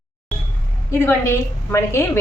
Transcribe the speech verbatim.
ఇదిగోండి మనకి